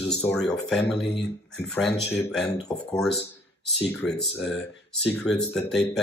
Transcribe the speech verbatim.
It's a story of family and friendship and, of course, secrets. Uh, secrets that date back